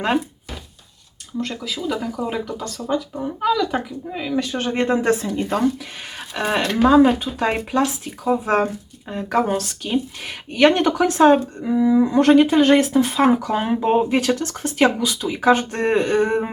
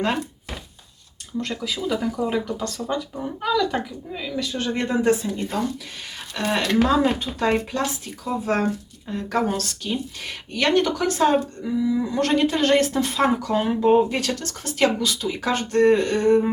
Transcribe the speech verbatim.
Może jakoś się uda ten kolorek dopasować, bo, no ale tak, myślę, że w jeden desen idą. E, mamy tutaj plastikowe e, gałązki. Ja nie do końca, m, może nie tyle, że jestem fanką, bo wiecie, to jest kwestia gustu i każdy... Y,